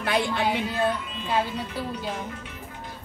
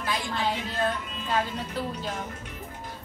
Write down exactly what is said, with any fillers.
đây anh kau nó tu giờ